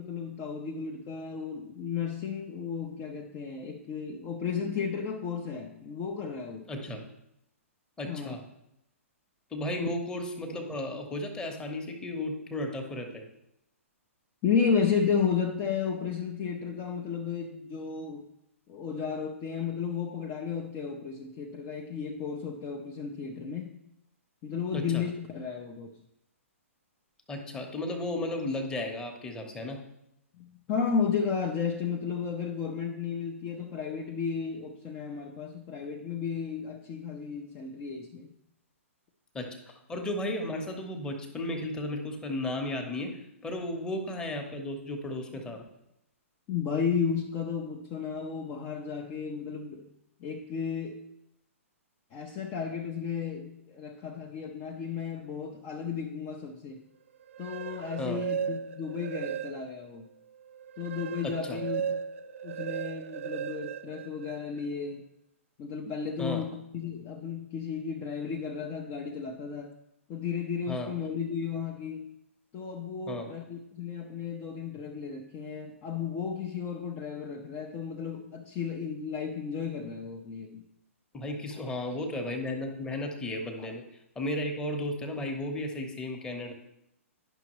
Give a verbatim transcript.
तुम्हें बताओ जी, मिनट का वो नर्सिंग, वो क्या कहते हैं, एक ऑपरेशन थिएटर का कोर्स है, वो कर रहा है वो। अच्छा। अच्छा। हाँ। तो भाई वो कोर्स मतलब अ, हो जाता है आसानी से कि वो थोड़ा टफ रहता है? नहीं, वैसे तो हो जाता है ऑपरेशन थिएटर का, मतलब जो औजार होते हैं, मतलब वो पकड़ाने होते हैं ऑपरेशन थिएटर का, एक ये कोर्स होता है ऑपरेशन थिएटर में। मतलब वो अच्छा। दिल्ली से कर रहा है वो कोर्स। अच्छा तो मतलब वो मतलब लग जाएगा आपके हिसाब से, है ना? हाँ, हो जाएगा एडजस्ट, मतलब अगर गवर्नमेंट नहीं मिलती है तो प्राइवेट भी ऑप्शन है हमारे पास, प्राइवेट में भी अच्छी खासी सैलरी है इसमें। अच्छा। और जो भाई हमारे साथ तो वो बचपन में खेलता था, मेरे को उसका नाम याद नहीं है, पर वो वो कहाँ है आपका दोस्त जो पड़ोस में था? भाई उसका तो पूछो ना, वो बाहर जाके मतलब एक ऐसा टारगेट उसने रखा था कि अपना, कि मैं बहुत अलग दिखूंगा सबसे। तो ऐसे हाँ। दु- दुबई गए, चला गया वो। तो दुबई अच्छा। जाके उस, उसने मतलब ट्रक वगैरह लिए। मतलब पहले तो वो हाँ। किसी अपनी किसी की ड्राइवरी कर रहा था, गाड़ी चलाता था। तो धीरे धीरे उसको हाँ। नॉलेज हुई वहाँ की। तो अब वो हाँ। ट्रक, उसने अपने दो तीन ट्रक ले रखे हैं, अब वो किसी और को ड्राइवर रख रहा है, तो मतलब अच्छी लाइफ इंजॉय कर रहा है वो अपनी अभी। भाई किस, हाँ वो तो है भाई, मेहनत मेहनत की है बंदे ने। अब मेरा एक और दोस्त है ना भाई, वो भी ऐसा ही सेम कैनेडा